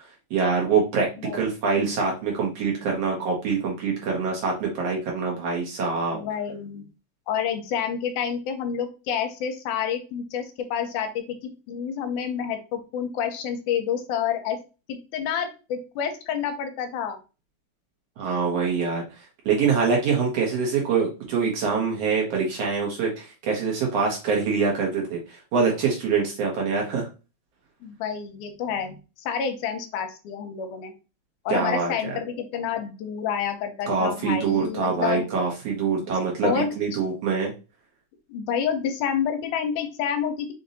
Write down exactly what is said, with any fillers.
यार वो practical file साथ में कंप्लीट करना, कॉपी कंप्लीट करना, साथ में पढ़ाई करना, भाई साहब। वही। और एग्जाम के टाइम पे हम लोग कैसे सारे टीचर्स के पास जाते थे कि प्लीज हमें महत्वपूर्ण क्वेश्चंस दे दो सर, ऐस कितना रिक्वेस्ट करना पड़ता था। हाँ वही यार। लेकिन हालांकि हम कैसे जैसे कोई जो एग्जाम है, परीक्षाएं हैं, उसमें कैसे जैसे पास कर ही लिया करते थे। बहुत अच्छे स्टूडेंट्स थे अपन यार। भाई ये तो है, सारे एग्जाम्स पास किए हम लोगों ने। और क्या हमारा बात है सेंटर यार। भी कितना दूर आया करता था काफी दूर भाई, था भाई, मतलब। काफी दूर था, मतलब और इतनी धूप में। भाई और दिसंबर के टाइम पे एग्जाम होती थी,